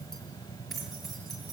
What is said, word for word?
(no speech)